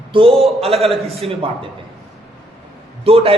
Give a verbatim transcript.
दो अलग अलग हिस्से में बांट देते हैं। दो टाइप